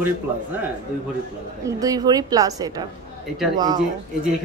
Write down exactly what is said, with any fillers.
ভরি প্লাস, হ্যাঁ দুই ভরি প্লাস, দুই ভরি প্লাস। এটা এটার এই যে এই যে